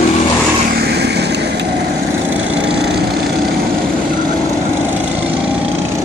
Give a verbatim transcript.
(no speech)